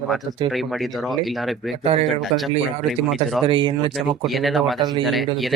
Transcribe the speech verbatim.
try ಮಾಡಿದಾರೋ ಇಲ್ಲ ಯಾವ ರೀತಿ ಮಾತಾಡ್ತಾರೆ, ಏನೆಲ್ಲ ಮಾತಾಡ್ತಿದ್ದಾರೆ,